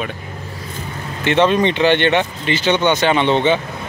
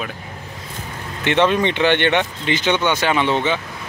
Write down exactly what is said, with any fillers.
ਤੇ ਇਹਦਾ ਵੀ ਮੀਟਰ ਹੈ ਜਿਹੜਾ ਡਿजिटल प्लस एनालॉग है।